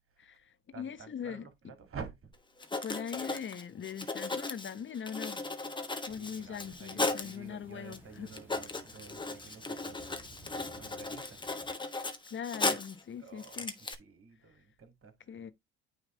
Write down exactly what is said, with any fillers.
¿Y ¿Tan, eso tan caros de, los y platos? por ahí de, de desayuno también, o no? ¿O es muy Ah, yankee desayuno, sí, yo, desayunar yo de huevo? desayuno de, de desayuno como, como americanista. Claro, sí, sí, Oh, sí. exquisito, me encanta.